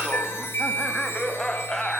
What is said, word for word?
(no speech)